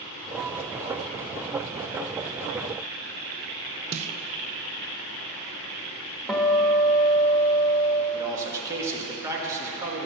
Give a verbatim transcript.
In all such cases, the practice is probably